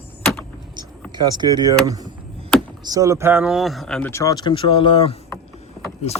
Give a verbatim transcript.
Cascadia solar panel and the charge controller. This